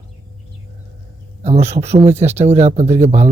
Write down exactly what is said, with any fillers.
আমরা সবসময় চেষ্টা করি আপনাদেরকে ভালো